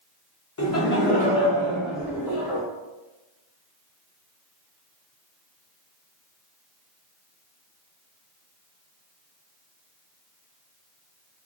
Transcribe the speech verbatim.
(no speech)